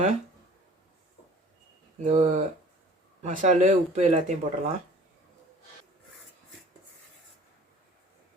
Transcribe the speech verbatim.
இந்த மசாலா உப்பு எல்லாத்தையும் போட்டுடலாம்.